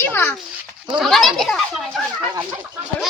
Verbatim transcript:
মা